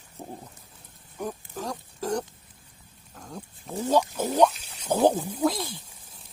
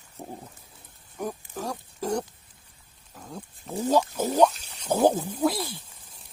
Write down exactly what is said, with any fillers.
อึบอึบอึบอึบหัวหัวหัววิ่ง